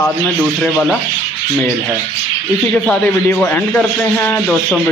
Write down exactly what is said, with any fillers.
बाद में दूसरे वाला मेल है। इसी के साथ ये वीडियो को एंड करते हैं दोस्तों।